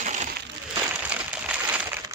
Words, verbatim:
(no speech)